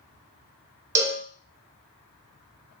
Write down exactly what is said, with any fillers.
(no speech)